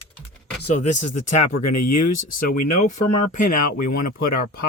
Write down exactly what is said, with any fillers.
So this is the tap we're going to use. So we know from our pinout we want to put our